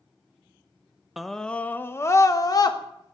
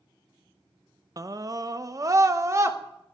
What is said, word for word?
Oh!